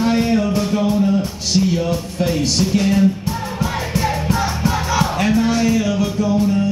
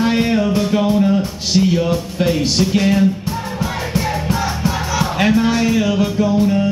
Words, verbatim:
I ever gonna see your face again? Am I ever gonna